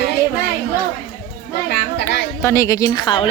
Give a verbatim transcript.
ตอนนี้ก็กินข้าว